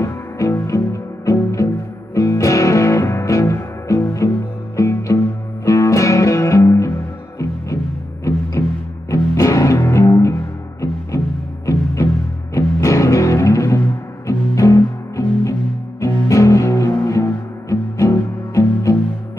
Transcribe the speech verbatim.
(no speech)